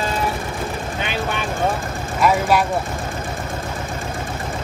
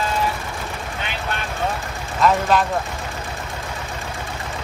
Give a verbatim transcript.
hai mươi ba ngựa. hai mươi ba ngựa.